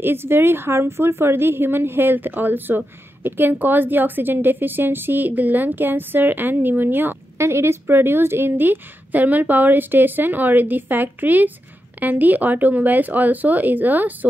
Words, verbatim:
is very harmful for the human health also. It can cause the oxygen deficiency, the lung cancer and pneumonia, and it is produced in the thermal power station or the factories, and the automobiles also is a source.